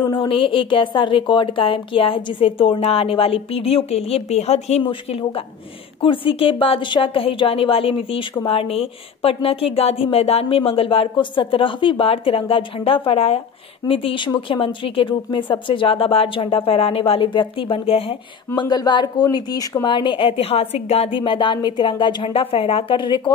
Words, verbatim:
उन्होंने एक ऐसा रिकॉर्ड कायम किया है जिसे तोड़ना आने वाली पीढ़ियों के लिए बेहद ही मुश्किल होगा। कुर्सी के बादशाह कहे जाने वाले नीतीश कुमार ने पटना के गांधी मैदान में मंगलवार को सत्रहवीं बार तिरंगा झंडा फहराया। नीतीश मुख्यमंत्री के रूप में सबसे ज्यादा बार झंडा फहराने वाले व्यक्ति बन गए हैं। मंगलवार को नीतीश कुमार ने ऐतिहासिक गांधी मैदान में तिरंगा झंडा फहराकर रिकॉर्ड